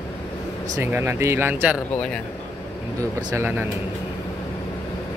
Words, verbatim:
sehingga nanti lancar pokoknya untuk perjalanan.